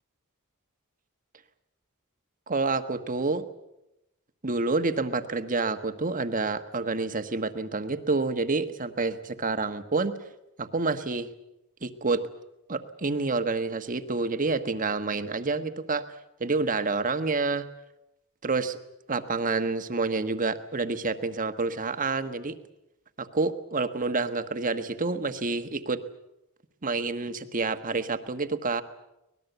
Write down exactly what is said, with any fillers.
Kalau aku tuh, dulu di tempat kerja aku tuh ada organisasi badminton gitu. Jadi sampai sekarang pun aku masih ikut or- ini organisasi itu. Jadi ya tinggal main aja gitu, Kak. Jadi udah ada orangnya. Terus lapangan semuanya juga udah disiapin sama perusahaan. Jadi aku walaupun udah nggak kerja di situ masih ikut main setiap hari Sabtu gitu, Kak.